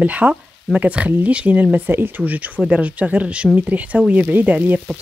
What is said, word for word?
ملحه ما كتخليش لينا المسائل توجد. شوفوا دابا جبتها غير شميت ريحتها وهي بعيده عليا في